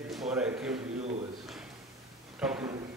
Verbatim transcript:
Before I came to you, I was talking